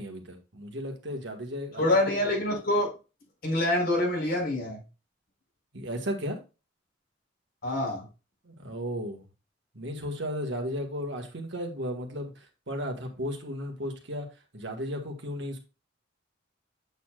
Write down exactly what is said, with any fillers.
अभी तक, मुझे लगता है ज्यादा जाएगा छोड़ा नहीं है, लेकिन उसको इंग्लैंड दौरे में लिया नहीं है। ऐसा क्या? हाँ ओ, मैं सोच रहा था जाडेजा को और अश्विन का एक, अ, मतलब पढ़ रहा था पोस्ट, उन्होंने पोस्ट किया जाडेजा को क्यों नहीं